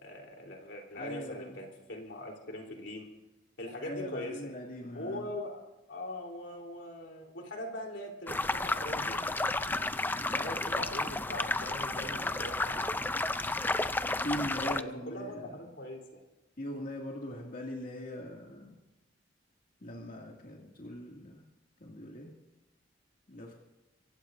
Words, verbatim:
آه، لا- نادية ايوه سالم كانت في فيلم عائلة كريم في جليم. الحاجات دي ايوه كويسة الافلام يعني. القديمه. و اه و... و... والحاجات بقى اللي هي بتبقى طالعة ترند دي، الحاجات اللي بتبقى ترند بتاعت الأيام الزمن الجميل دي، في اللي هي كلها برضه اغنيه، حاجات كويسة يعني. في اغنيه برضو بحبها لي اللي هي لما كانت بتقول، كان بيقول ايه، لو